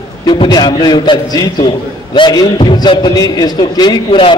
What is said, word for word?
त्यो पनि हाम्रो एउटा जित हो र इन फ्युचर पनि यस्तो केही कुरा